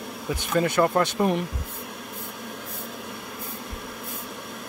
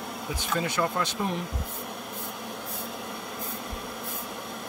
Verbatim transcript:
Let's finish off our spoon.